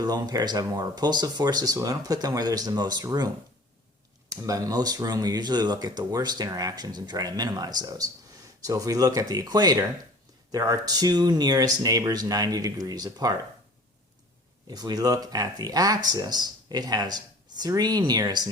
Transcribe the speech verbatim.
Lone pairs have more repulsive forces, so we want to put them where there's the most room. And by most room, we usually look at the worst interactions and try to minimize those. So if we look at the equator, there are two nearest neighbors ninety degrees apart. If we look at the axis, it has three nearest